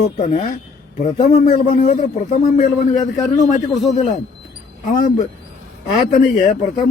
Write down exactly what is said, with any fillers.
ಹೋಗ್ತಾನೆ. ಪ್ರಥಮ ಮೇಲ್ಮನವಿ ಹೋದ್ರೆ ಪ್ರಥಮ ಮೇಲ್ಮನವಿ ಅಧಿಕಾರಿನೂ ಮಾಹಿತಿ ಕೊಡಿಸೋದಿಲ್ಲ. ಅವ ಆತನಿಗೆ ಪ್ರಥಮ